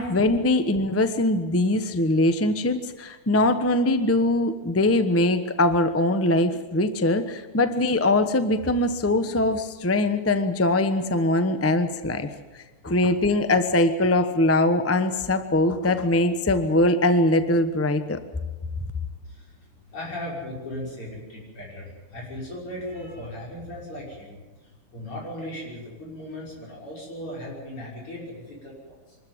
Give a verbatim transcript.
When we invest in these relationships, not only do they make our own life richer, but we also become a source of strength and joy in someone else's life, creating a cycle of love and support that makes the world a little brighter. I have uh, couldn't say it better. I feel so grateful for having friends like you, who not only share the good moments but also help me navigate the difficult ones.